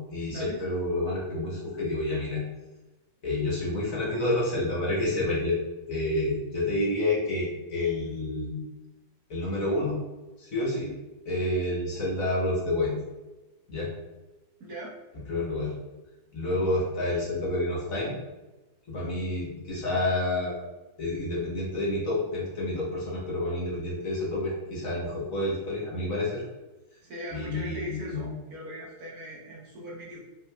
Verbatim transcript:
Y Claro. siempre lo, lo malo es que es muy subjetivo. Ya mira, eh, yo soy muy fanático de los Zelda, para que sepas. Yo, eh, yo te diría que el, el número uno, sí o sí, el Zelda Breath of the Wild, ¿ya? ¿Ya? En primer lugar. Luego está el Zelda Ocarina of Time, que para mí quizá, eh, independiente de mi top, entre mis dos personas, pero para mí independiente de ese top es quizá el mejor juego de la historia, a mi parecer. Sí, hay mucha gente que dice Y eso, que Ocarina of Time es es súper mítico.